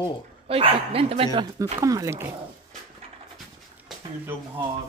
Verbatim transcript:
Oh. Oj, vänta, vänta, kom Malenke. Hur de har